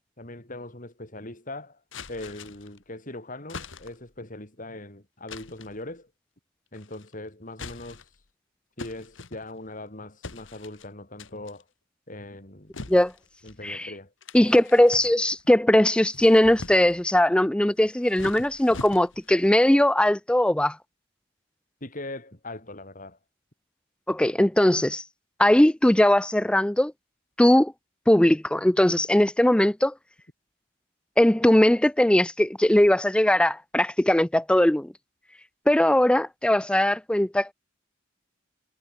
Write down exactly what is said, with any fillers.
También tenemos un especialista, el que es cirujano, es especialista en adultos mayores. Entonces, más o menos, sí es ya una edad más, más adulta, no tanto en, Ya. en pediatría. ¿Y qué precios, qué precios tienen ustedes? O sea, no, no me tienes que decir el número, sino como ticket medio, alto o bajo. Ticket alto, la verdad. Ok, entonces, ahí tú ya vas cerrando tu público. Entonces, en este momento, en tu mente tenías que, le ibas a llegar a prácticamente a todo el mundo. Pero ahora te vas a dar cuenta